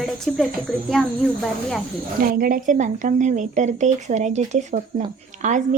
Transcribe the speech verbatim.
रायगडाची प्रतिकृती आम्ही उभारली आहे. रायगडाचे बांधकाम नव्हे तर ते एक स्वराज्याचे स्वप्न. आज मी